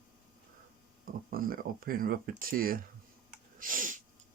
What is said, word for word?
Open the open ruppeteer.